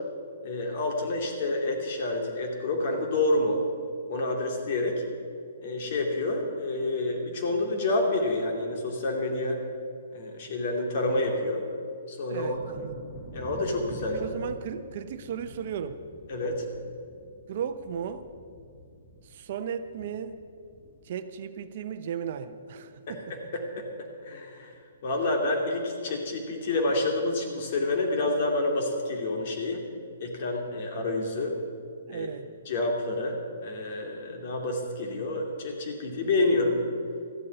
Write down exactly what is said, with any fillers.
e, altına işte et işareti, et grok, hani bu doğru mu? Ona adresleyerek e, şey yapıyor. E, birçoğunda da cevap veriyor yani yine sosyal medya e, şeylerinde tarama yapıyor. Sonra evet. o, yani o da çok güzel. Ben o zaman kri kritik soruyu soruyorum. Evet. Grok mu? Sonnet mi? ChatGPT mi? Gemini mi? Vallahi ben ilk ChatGPT ile başladığımız için bu serüvene biraz daha bana basit geliyor onun şeyi. Ekran e, arayüzü, evet. e, cevapları e, daha basit geliyor. ChatGPT'yi beğeniyorum.